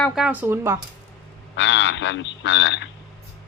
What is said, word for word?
เก้าเก้าศูนย์บอกอ่านั่นนั่นแหละ